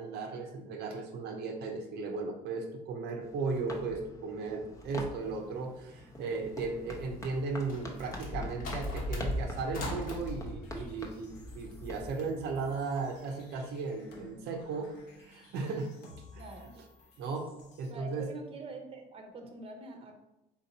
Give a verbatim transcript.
darles, entregarles una dieta y decirle, bueno, puedes tú comer pollo, puedes tú comer esto, el otro, eh, de, de, entienden prácticamente que tienen que asar el pollo y, y, y, y hacer la ensalada casi casi en seco, ¿no? Entonces... Yo no quiero este, acostumbrarme a